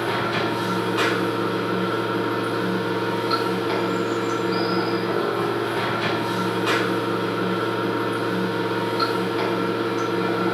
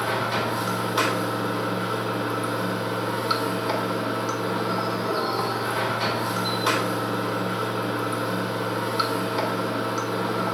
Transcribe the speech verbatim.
(no speech)